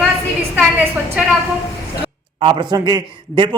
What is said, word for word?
વિસ્તારને સ્વચ્છ રાખો. આ પ્રસંગે ડેપો